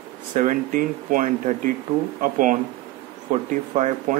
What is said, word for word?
seventeen point three two upon forty-five point